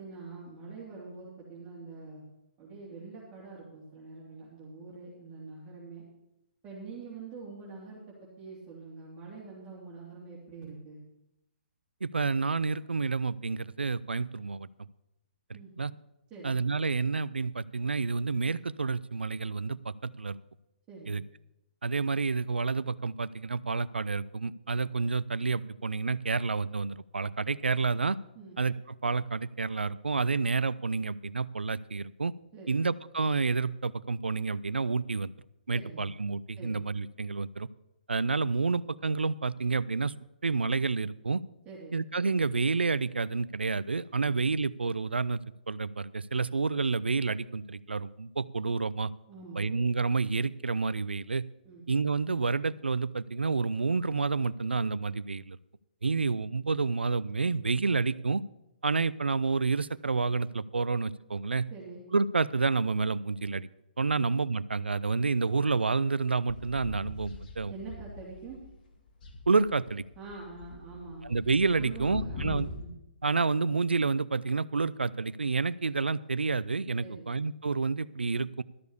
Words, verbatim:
ஏன்னா, மழை வரும்போது பார்த்தீங்கன்னா, அந்த அப்படியே வெள்ளக்காடா இருக்கும் சில நேரங்கள்ல. அந்த ஊரே, அந்த நகரமே. இப்ப நீங்க வந்து உங்க நகரத்த பத்தி சொல்லுங்க. மழை வந்தா உங்க நகரம் எப்படி இருக்கு? இப்ப நான் இருக்கும் இடம் அப்படிங்கிறது கோயம்புத்தூர் மாவட்டம். ம். சரிங்களா? சரி, அதனால என்ன அப்படின்னு பார்த்தீங்கன்னா, இது வந்து மேற்கு தொடர்ச்சி மலைகள் வந்து பக்கத்துல இருக்கும் சரி, இதுக்கு. அதே மாரி இதுக்கு வலது பக்கம் பார்த்தீங்கன்னா, பாலக்காடு இருக்கும். அத கொஞ்சம் தள்ளி அப்படி போனீங்கன்னா, கேரளா வந்து வந்துரும். பாலக்காடே கேரளா தான். ம். அதுக்கப்புறம் பாலக்காடு, கேரளா இருக்கும். அதே நேரா போனீங்க அப்படின்னா, பொள்ளாச்சி இருக்கும். சரி, இந்த பக்கம் எதிர்த்த பக்கம் போனீங்க அப்படின்னா, ஊட்டி வந்துரும். சரி, மேட்டுப்பாளையம், ஊட்டி இந்த சரி, மாரி விஷயங்கள் வந்துரும். அதனால மூணு பக்கங்களும் பார்த்தீங்க அப்படின்னா, சுற்றி மலைகள் இருக்கும். சரி. இதுக்காக இங்க வெயிலே அடிக்காதுன்னு கிடையாது. ஆனா வெயில் இப்போ ஒரு உதாரணத்துக்கு சொல்றேன் பாருங்க. சில ஊர்கள்ல வெயில் அடிக்கும் தெரியுங்களா? ரொம்ப கொடூரமா, ஆமா. பயங்கரமா எரிக்கிற மாரி வெயிலு. ம். இங்க வந்து வருடத்துல வந்து பார்த்தீங்கன்னா, ஒரு மூன்று மாதம் மட்டும் தான் அந்த மாரி வெயில் இருக்கும். மீதி ஒன்பது மாதமுமே வெயில் அடிக்கும். ஆனா, இப்ப நாம ஒரு இருசக்கர வாகனத்துல போறோம்னு வச்சுக்கோங்களேன், சரி. குளிர்காத்து தான் நம்ம மேல மூஞ்சில அடிக்கும். சொன்னா நம்ப மாட்டாங்க. அத வந்து இந்த ஊர்ல வாழ்ந்திருந்தா மட்டும் தான் அந்த அனுபவம் வந்து அவங்க என்ன காத்தடிக்கும்? குளிர் காத்தடிக்கும். ஆ, ஆ, ஆமா. அந்த வெயில் அடிக்கும். சொல்லுவாங்க. ஆனா ம். வந்து ஆனா வந்து மூஞ்சில வந்து பார்த்தீங்கன்னா, குளிர் காத்தடிக்கும். எனக்கு இதெல்லாம் தெரியாது. எனக்கு சரி, கோயம்புத்தூர் வந்து இப்படி இருக்கும்.